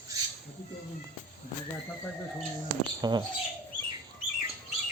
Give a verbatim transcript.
হ্যাঁ